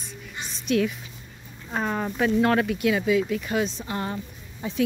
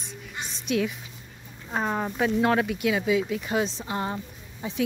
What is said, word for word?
stiff, uh, but not a beginner boot, because um, I think